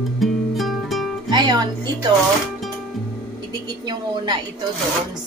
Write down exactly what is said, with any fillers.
Ngayon, ito, idikit nyo muna ito doon